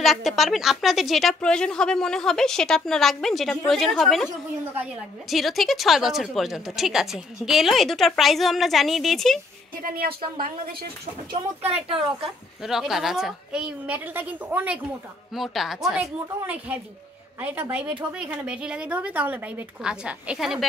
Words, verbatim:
রাখতে পারবেন। আপনাদের যেটা প্রয়োজন হবে মনে হবে সেটা আপনারা রাখবেন, যেটা প্রয়োজন হবে না জিরো থেকে ছয় বছর পর্যন্ত। ঠিক আছে, গেল এই দুটার প্রাইসও আমরা জানিয়ে দিয়েছি। যেটা নিয়ে আসলাম বাংলাদেশের চমৎকার একটা রকার রকার আচ্ছা, এই মেটালটা কিন্তু অনেক মোটা মোটা আচ্ছা, অনেক মোটা অনেক হেভি, আর এটা ভাইব্রেট হবে, এখানে ব্যাটারি লাগাইতে হবে তাহলে ভাইব্রেট করবে। আচ্ছা, এখানে